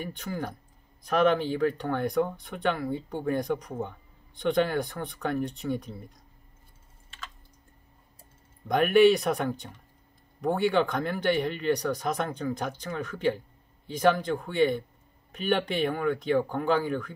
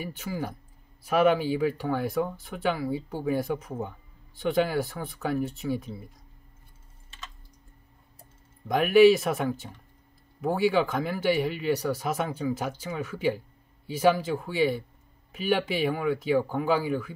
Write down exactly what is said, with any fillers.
충남. 사람이 입을 통하여서 소장 윗부분에서 부와 소장에서 성숙한 유충이 듭니다. 말레이 사상증. 모기가 감염자의 혈류에서 사상증 자층을 흡열, 이, 삼 주 후에 필라피의 형으로 띄어 건강위를 흡